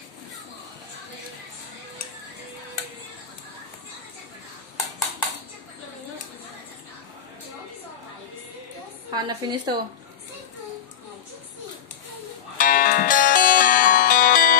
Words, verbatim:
हाँ ना फिनिश तो